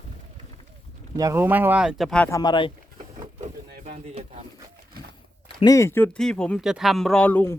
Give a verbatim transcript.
อยากรู้ไหมว่าจะพาทำอะไรจุดไหนบ้างที่จะทำนี่จุดที่ผมจะทำรอลุง